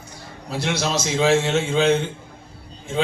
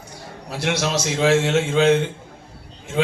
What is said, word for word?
మంచినీటి సమస్య ఇరవై ఐదు వేలు ఇరవై ఐదు